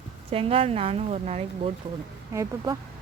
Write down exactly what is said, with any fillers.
செங்கால் நானும் ஒரு நாளைக்கு போட் போகணும். எப்பப்பா?